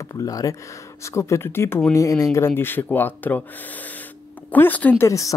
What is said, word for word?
pullare, scoppia tutti i pugni e ne ingrandisce quattro. Questo è interessante.